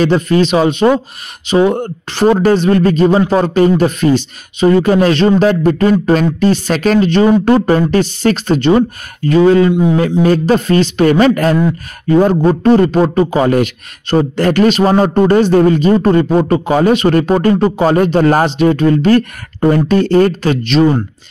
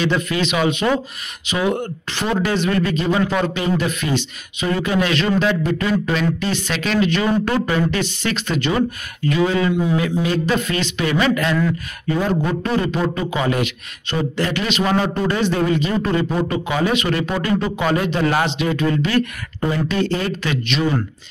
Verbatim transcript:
the fees also. So four days will be given for paying the fees. So you can assume that between twenty-second June to twenty-sixth June you will make the fees payment and you are good to report to college. So at least one or two days they will give to report to college. So reporting to college, the last date will be twenty-eighth June.